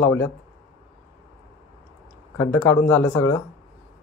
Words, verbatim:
लावल्यात, खड्डं काढून झालं सगळं.